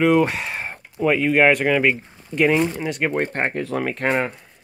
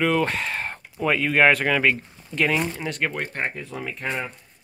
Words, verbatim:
what you guys are going to be getting in this giveaway package. Let me kind of